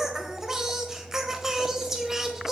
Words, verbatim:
(no speech)